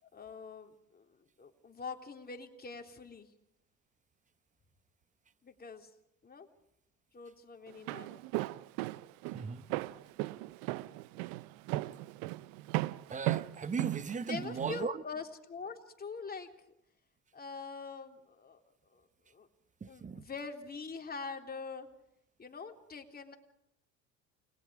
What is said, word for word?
uh, walking very carefully because no roads were very narrow. Uh, have you visited the There were mall few road? uh, stores too, like uh, where we had, uh, you know, taken